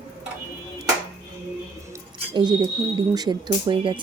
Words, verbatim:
এই যে দেখুন ডিম সেদ্ধ হয়ে গেছে।